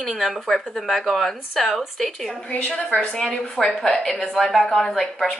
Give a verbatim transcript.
cleaning them before I put them back on, so stay tuned. I'm pretty sure the first thing I do before I put Invisalign back on is like brush